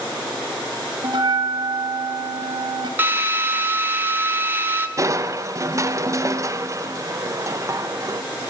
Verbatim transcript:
(no speech)